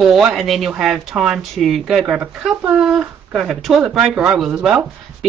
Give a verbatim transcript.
four, and then you'll have time to go grab a cuppa, go have a toilet break, or I will as well,